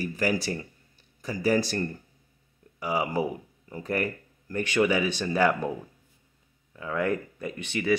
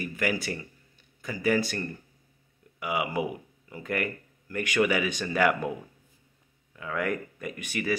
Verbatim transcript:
venting, condensing uh, mode, okay? Make sure that it's in that mode, all right? That you see this